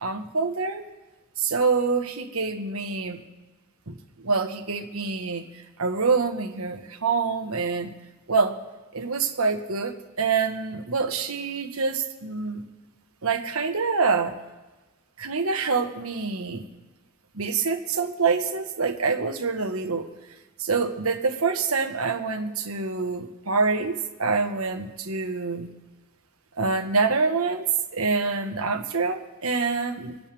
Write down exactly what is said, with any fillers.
uncle there. So he gave me, well, he gave me a room in her home, and well, it was quite good. And well, she just mm, like kind of kind of helped me visit some places. Like I was really little. So that the first time I went to Paris, I went to uh, Netherlands and Amsterdam, and